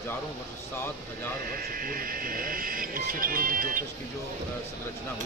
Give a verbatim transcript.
हजारों वर्ष सात हजार वर्ष पूर्व जो है इससे पूर्व ज्योतिष की जो संरचना हुई